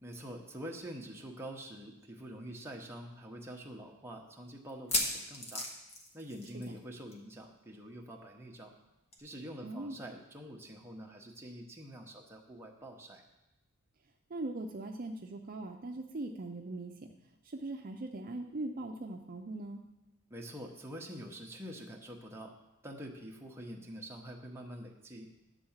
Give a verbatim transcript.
没错，紫外线指数高时，皮肤容易晒伤，还会加速老化，长期暴露风险更大。那眼睛呢也会受影响，比如诱发白内障。即使用了防晒，中午前后呢，还是建议尽量少在户外暴晒。那如果紫外线指数高啊，但是自己感觉不明显，是不是还是得按预报做好防护呢？没错，紫外线有时确实感受不到，但对皮肤和眼睛的伤害会慢慢累积。